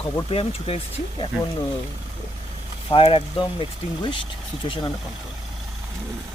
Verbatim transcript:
খবর পেয়ে আমি ছুটে এসেছি। এখন ফায়ার একদম এক্সটিংগুইশড, সিচুয়েশন আন্ডার কন্ট্রোল।